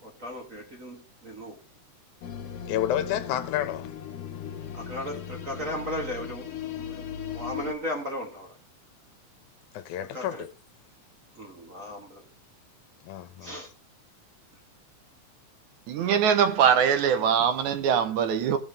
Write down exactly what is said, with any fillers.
എവിടെ വെച്ചാ? കാക്കനാടോ? കാക്കനാട് തൃക്കാക്കര അമ്പലമല്ലേ, ഒരു വാമനന്റെ അമ്പലമുണ്ട് അവിടെ. കേട്ടിട്ടുണ്ട്. ആ അമ്പലം. ഇങ്ങനെയൊന്നും പറയല്ലേ, വാമനന്റെ അമ്പലം.